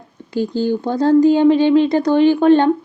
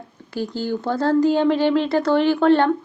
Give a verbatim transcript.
কী কী উপাদান দিয়ে আমি রেমেডিটা তৈরি করলাম